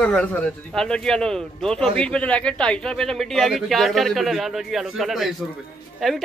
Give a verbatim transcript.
Hello जी hello दो सौ बीस रुपए से लेकर ढाई सौ रुपए से मिट्टी आएगी चार चार कलर। हेलो जी हेलो कलर